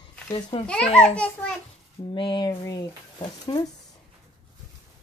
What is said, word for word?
This one says this one. Merry Christmas.